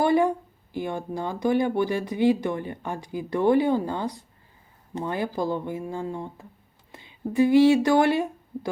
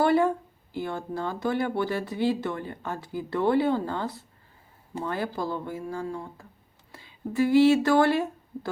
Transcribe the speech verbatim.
доля і одна доля буде дві долі, а дві долі у нас має половинна нота. Дві долі